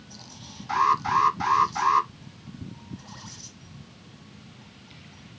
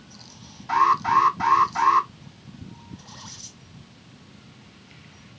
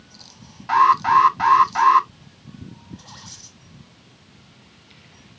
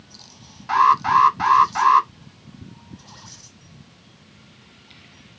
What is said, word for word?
(no speech)